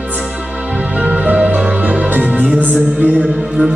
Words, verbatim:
Ты незаметно